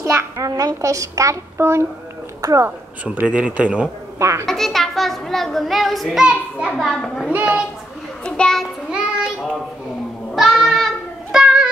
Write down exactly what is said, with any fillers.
لا ما عملتش كربون كرو. Sunt prietenii tăi, nu? Da. Atât a fost vlogul meu, sper să vă abonați, să dați like. Pa!